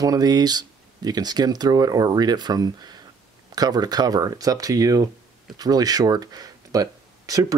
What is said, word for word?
one of these. You can skim through it or read it from cover to cover. It's up to you. It's really short, but super